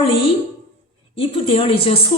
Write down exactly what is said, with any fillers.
里，一不得了就错。